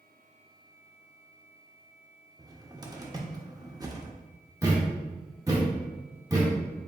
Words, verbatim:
(no speech)